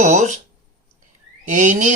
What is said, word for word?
any